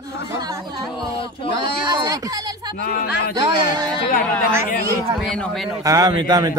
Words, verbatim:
No, no, menos, menos. Ah, mitad, mitad.